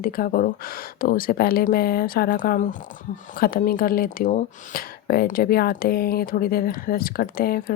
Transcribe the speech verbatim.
दिखा करो। तो उससे पहले मैं सारा काम ख़त्म ही कर लेती हूँ। जब ये आते हैं ये थोड़ी देर रेस्ट करते हैं, फिर